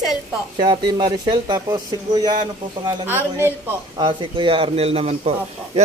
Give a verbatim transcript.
Maricel po. Si Ate Maricel, tapos si Kuya, ano po pangalan niyo? Arnel po. Ah, si Kuya Arnel naman po. Opo.